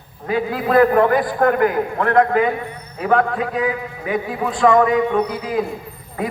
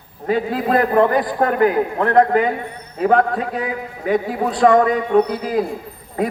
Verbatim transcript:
মেদিনীপুরে প্রবেশ করবে। মনে রাখবেন, এবার থেকে মেদিনীপুর শহরে প্রতিদিন